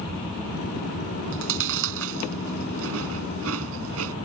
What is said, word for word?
(no speech)